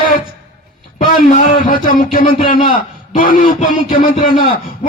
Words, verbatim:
पण महाराष्ट्राच्या मुख्यमंत्र्यांना, दोन्ही उपमुख्यमंत्र्यांना